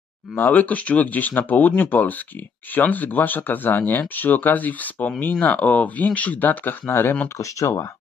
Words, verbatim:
Mały kościółek gdzieś na południu Polski. Ksiądz wygłasza kazanie, przy okazji wspomina o większych datkach na remont kościoła.